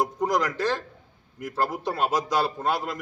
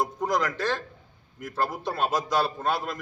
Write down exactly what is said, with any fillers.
ఒప్పుకున్నారంటే మీ ప్రభుత్వం అబద్ధాల పునాదుల